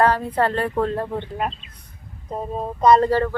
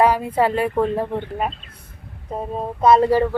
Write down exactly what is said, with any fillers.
आता आम्ही चाललोय कोल्हापूरला. तर काल गडबड